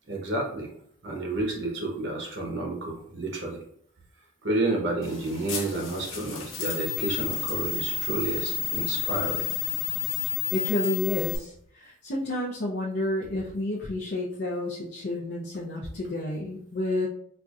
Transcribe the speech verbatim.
Exactly. And the risks they took were astronomical, literally. Reading about the engineers and astronauts, their dedication and courage is truly is inspiring. It really is. Sometimes I wonder if we appreciate those achievements enough today. With